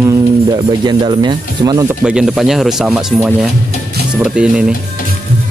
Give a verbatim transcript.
bagian dalamnya, cuman untuk bagian depannya harus sama semuanya ya. Seperti ini nih.